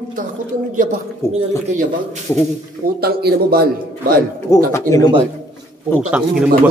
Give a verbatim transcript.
Takot ano jabak. Minalil kay jabak. Utang ina mo bal. Bal. Utang ina mo bal. Utang ina mo bal.